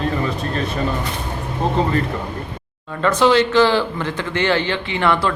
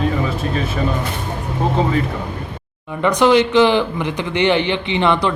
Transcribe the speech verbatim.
Investigation ਉਹ complete ਕਰਾਂਗੇ। Doctor ਸਾਹਿਬ ਇੱਕ ਮ੍ਰਿਤਕ ਦੇਹ ਆਈ ਆ, ਕੀ ਨਾਂ ਤੁਹਾਡਾ?